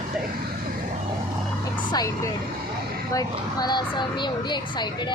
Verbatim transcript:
excited but मला असं मी एवढी एक्सायटेड आहे